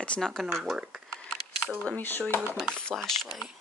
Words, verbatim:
it's not going to work. So let me show you with my flashlight.